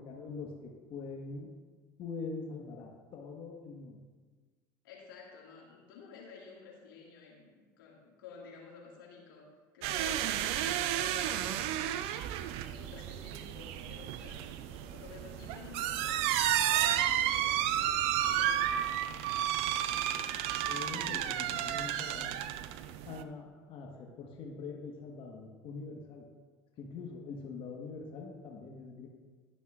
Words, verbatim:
los que pueden, pueden salvar a todo el mundo. Exacto, no, tú no ves ahí un brasileño en, con, con, digamos, amazónico que se vaya a pelear con un traje típico europeo. Lo ves así, A, a ser por siempre el salvador universal. Es que incluso el soldado universal también es gringo.